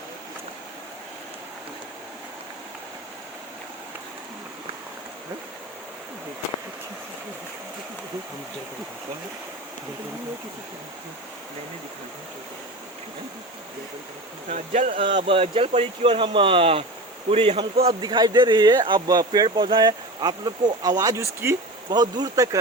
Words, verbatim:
जल अब जल परी की ओर हम पूरी हमको अब दिखाई दे रही है। अब पेड़ पौधा है, आप लोग को आवाज उसकी बहुत दूर तक